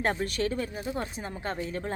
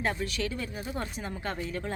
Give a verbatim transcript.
double shade വരുന്നത് കുറച്ച് നമുക്ക് അവൈലബിൾ